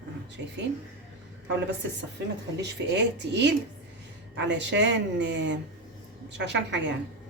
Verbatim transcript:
شايفين؟ حاولي بس تصفيه، ما تخليش في ايه تقيل، علشان مش عشان حاجه يعني.